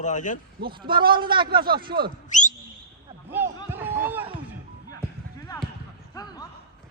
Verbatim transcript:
Gel. Muhtar oğlu Akbaş şu.